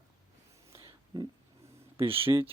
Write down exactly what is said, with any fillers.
Пишіть.